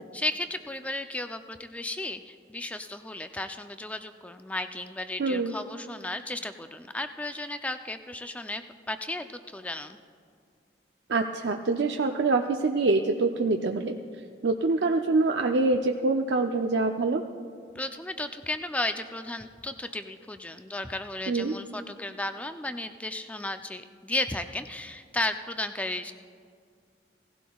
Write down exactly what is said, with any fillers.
সেক্ষেত্রে পরিবারের কেউ বা প্রতিবেশী বিশ্বস্ত হলে তার সঙ্গে যোগাযোগ করুন, মাইকিং বা রেডিওর হুম। খবর শোনার চেষ্টা করুন, আর প্রয়োজনে কাউকে প্রশাসনে পাঠিয়ে তথ্য জানুন। আচ্ছা, তো যে সরকারি অফিসে গিয়ে এই যে তথ্য নিতে হলে নতুন কারোর জন্য আগে এই যে কোন কাউন্টারে যাওয়া ভালো? প্রথমে তথ্য কেন্দ্র বা এই যে প্রধান তথ্য টেবিল খুঁজুন। দরকার হলে যে হুম। মূল ফটকের দারোয়ান বা নির্দেশনা যে দিয়ে থাকেন তার প্রদানকারী